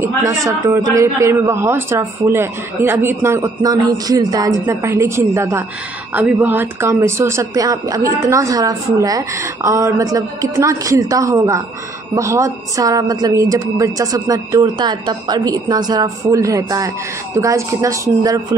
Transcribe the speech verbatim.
इतना सब तोड़ तो मेरे पेड़ में बहुत सारा फूल है, लेकिन अभी इतना उतना नहीं खिलता है जितना पहले खिलता था। अभी बहुत कम है, सोच सकते हैं आप। अभी इतना सारा फूल है और मतलब कितना खिलता होगा, बहुत सारा। मतलब ये जब बच्चा सब इतना तोड़ता है तब पर भी इतना सारा फूल रहता है। तो गाइस कितना सुंदर फूल